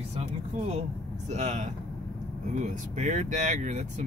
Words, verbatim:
Something cool. It's uh, ooh, a spare dagger. That's some